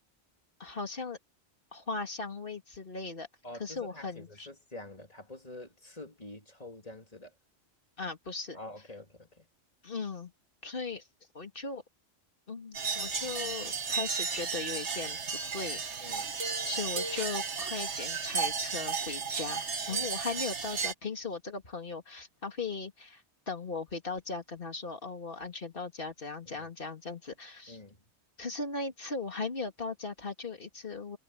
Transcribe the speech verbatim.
好像花香味之类的，哦，可就是是我很它其实是香的，它不是刺鼻臭这样子的。啊不是，哦，OK OK OK。嗯，所以我就嗯我就开始觉得有一点不对，嗯所以我就快点开车回家。然后我还没有到家，平时我这个朋友他会等我回到家，跟他说哦我安全到家，怎样怎嗯样怎样这样子。嗯可是那一次我还没有到家，他就一直问